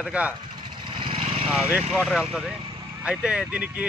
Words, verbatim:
Waste water వెళ్తుంది. అయితే దీనికి